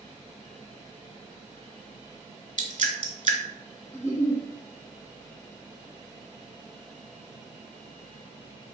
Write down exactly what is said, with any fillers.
(no speech)